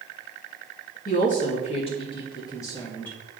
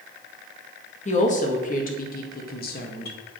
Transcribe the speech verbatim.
He also appeared to be deeply concerned.